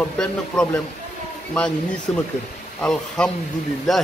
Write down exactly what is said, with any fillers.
benn problème maa ngi nii sama kër alhamdulilah